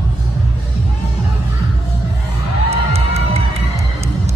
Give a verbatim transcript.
(no speech)